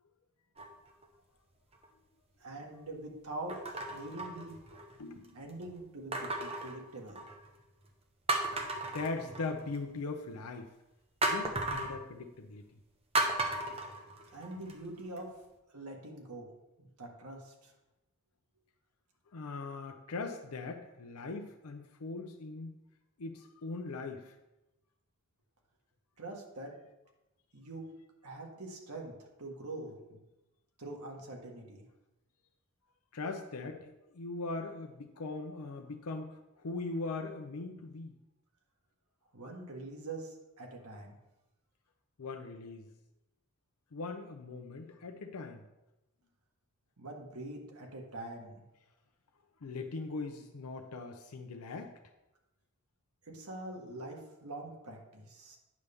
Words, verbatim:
and without really ending to be predictable. That's the beauty of life. Unpredictability. And the beauty of letting go, the trust. Uh, trust that life unfolds in its own life. Trust that you have the strength to grow through uncertainty. Trust that you are uh, become uh, become who you are meant to be. One releases at a time. One release, one a moment at a time. One breath at a time. Letting go is not a single act. It's a lifelong practice.